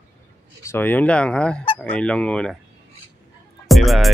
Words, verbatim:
So yun lang ha. Ayun lang muna. Bye bye.